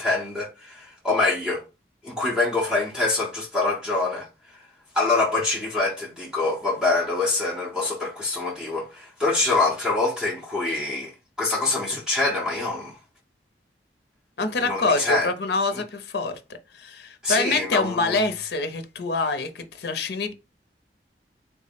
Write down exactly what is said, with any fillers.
End, o meglio, in cui vengo frainteso a giusta ragione, allora poi ci rifletto e dico, va bene, devo essere nervoso per questo motivo. Però ci sono altre volte in cui questa cosa mi succede, ma io Non te ne non mi accorgi, è proprio una cosa sento. più forte. Sì, Probabilmente è un non... malessere che tu hai e che ti trascini